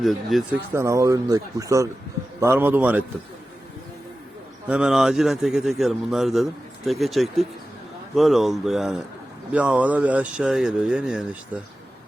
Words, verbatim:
yedi sekiz tane hava önündeki kuşlar darma duman ettim. Hemen acilen teke tekerim bunları dedim. Teke çektik. Böyle oldu yani. Bir havada bir aşağıya geliyor. Yeni yeni işte.